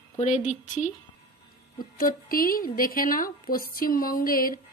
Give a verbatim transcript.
করে দিচ্ছি। উত্তরটি দেখে নাও। পশ্চিমবঙ্গের